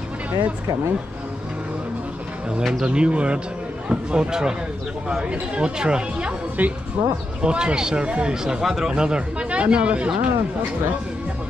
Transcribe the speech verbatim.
It's coming. And then the new word, ultra. Ultra. What? Ultra surface. Another. Another. Oh, that's it.